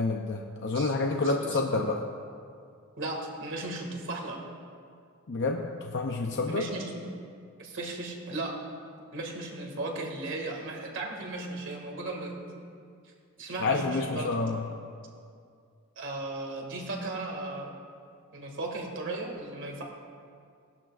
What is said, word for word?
جامد ده، اظن الحاجات دي كلها بتتصدر بقى. لا يا باشا مش في التفاح، لا. بجد التفاح مش بيتصدر؟ المشمش، الفشفش لا. المشمش من الفواكه اللي هي ما- انت عارف المشمش هي موجودة من... اسمها عارف مشمش المشمش البلد. اه. آه دي فاكهة من الفواكه الطرية اللي ما ينفع.